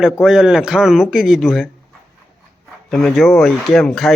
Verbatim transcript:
કોયલને ખાણ મૂકી દીધું છે, તમે જોવો એ કેમ ખાય।